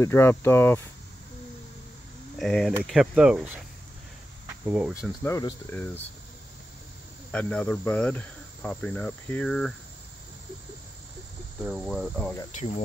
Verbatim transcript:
It dropped off and it kept those. But what we've since noticed is another bud popping up here. There was, oh, I got two more.